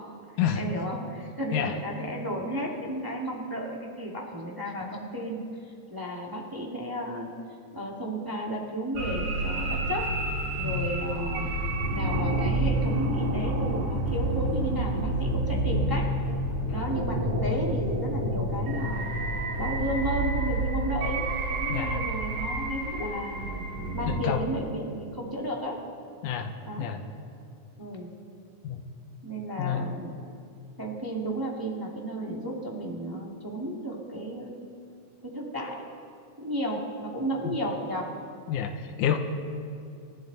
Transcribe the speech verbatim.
em hiểu không? Cho nên người ta Yeah. sẽ dồn hết những cái mong đợi, cái kỳ vọng của người ta vào trong phim là bác sĩ sẽ, ơ, ờ, xông pha ra cứu người, ờ, bất chấp, rồi, ờ, nào mà cái hệ thống y tế của nó thiếu thốn như thế nào bác sĩ cũng sẽ tìm cách. Đó, nhưng mà thực tế thì rất là nhiều cái là đau thương hơn, không được như mong đợi ấy. Thế Yeah. nên là rồi nó cái vụ là mang Định tiền đến công. bệnh viện thì không chữa được á. À, Đó. yeah. Ừm. Nên là Đấy. xem phim đúng là phim là cái nơi để giúp cho mình nó trốn được cái cái thực tại nhiều, nó cũng đẫm nhiều nhỉ? Yeah, kiểu